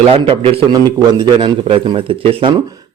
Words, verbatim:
ఇలాంటి అప్డేట్స్ ఉన్న మీకు అందజేయడానికి ప్రయత్నం అయితే చేస్తాను.